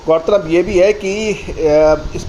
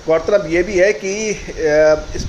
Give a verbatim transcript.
गौरतलब ये भी है कि इस